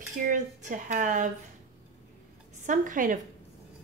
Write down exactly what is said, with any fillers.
appear to have some kind of